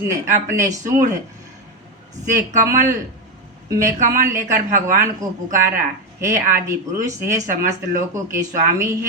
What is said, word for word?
ने अपने सूंड से कमल में कमल लेकर भगवान को पुकारा, हे आदि पुरुष, हे समस्त लोकों के स्वामी, हे